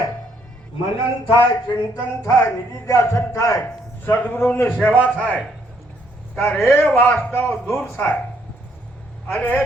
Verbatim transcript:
મનન થાય, ચિંતન થાય, નિધિધ્યાસન થાય, સદગુરુની સેવા થાય ત્યારે એ વાસ્તવ દૂર થાય અને